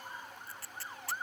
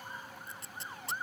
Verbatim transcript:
(no speech)